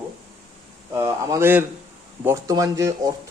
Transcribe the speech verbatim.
আমাদের বর্তমান যে অর্থ